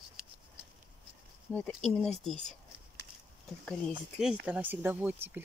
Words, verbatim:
Но это именно здесь. Только лезет. Лезет, она всегда в оттепель.